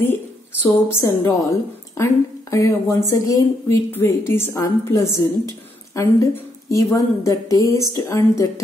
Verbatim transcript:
the soaps and all, and uh, once again it, it is unpleasant, and even the taste and the